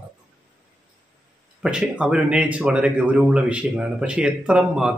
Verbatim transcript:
പക്ഷെ അവരുന്നയിച്ച് വളരെ ഗൗരവമുള്ള വിഷയങ്ങളാണ്. പക്ഷെ എത്ര